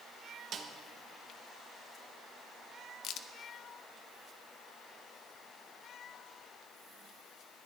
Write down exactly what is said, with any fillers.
(no speech)